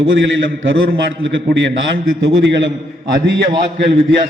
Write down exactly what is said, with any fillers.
தொகுதிகளிலும் கரூர் மாவட்டத்தில் இருக்கக்கூடிய நான்கு தொகுதிகளும் அதிக வாக்குகள் வித்தியாசம்